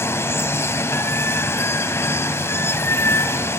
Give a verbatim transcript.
(no speech)